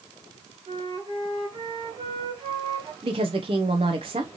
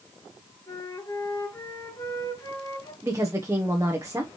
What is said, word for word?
Because the king will not accept